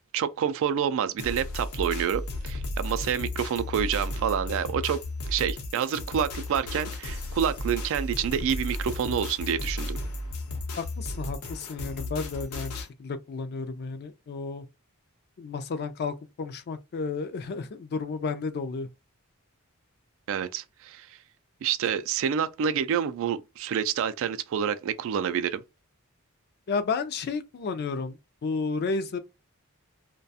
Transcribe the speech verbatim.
çok konforlu olmaz. Bir de laptopla oynuyorum. Ya masaya mikrofonu koyacağım falan. Yani o çok şey. Ya hazır kulaklık varken kulaklığın kendi içinde iyi bir mikrofonu olsun diye düşündüm. Haklısın haklısın yani ben de hani aynı şekilde kullanıyorum yani. O masadan kalkıp konuşmak e, durumu bende de oluyor. Evet. İşte senin aklına geliyor mu bu süreçte alternatif olarak ne kullanabilirim? Ya ben şey kullanıyorum. Bu Razer